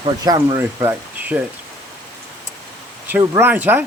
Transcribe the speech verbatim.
For camera effect, shit. Too bright, eh?